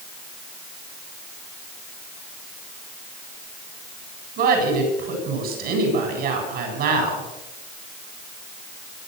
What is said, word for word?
But it didn't put most anybody out, I allow.